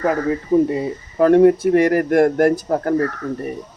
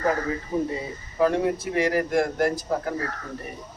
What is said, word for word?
ఇక్కడ పెట్టుకుంటే పండుమిర్చి వేరే దంచి పక్కన పెట్టుకుంటే